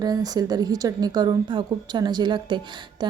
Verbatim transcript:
नसेल तर ही चटणी करून पहा, खूप छान अशी लागते. त्या